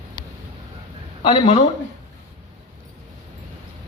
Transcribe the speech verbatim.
आणि म्हणून